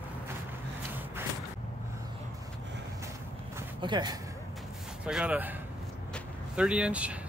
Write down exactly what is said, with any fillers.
Okay, so I got a thirty inch